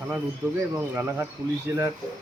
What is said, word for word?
থানার উদ্যোগে এবং রানাঘাট পুলিশ জেলার